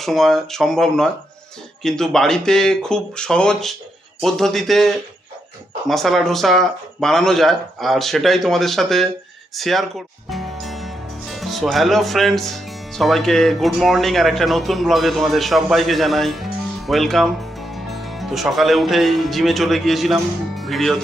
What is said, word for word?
সময় সম্ভব নয়, কিন্তু বাড়িতে খুব সহজ পদ্ধতিতে মশলা ডোসা বানানো যায়, আর সেটাই তোমাদের সাথে শেয়ার করব। সো হ্যালো ফ্রেন্ডস, সবাইকে গুড মর্নিং। আর একটা নতুন ব্লগে তোমাদের সবাইকে জানাই ওয়েলকাম। তো সকালে উঠেই জিমে চলে গিয়েছিলাম, ভিডিও